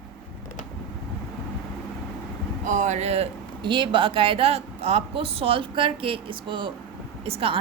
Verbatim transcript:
और ये बाकायदा आपको सॉल्व करके इसको इसका